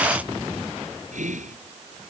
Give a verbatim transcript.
E